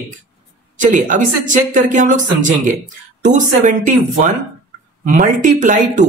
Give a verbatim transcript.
चलिए अब इसे चेक करके हम लोग समझेंगे। To seventy one multiply two,